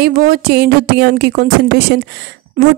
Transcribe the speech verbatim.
वो चेंज होती है उनकी कंसंट्रेशन, वो